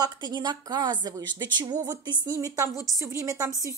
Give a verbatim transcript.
как ты не наказываешь, до чего вот ты с ними там вот все время там все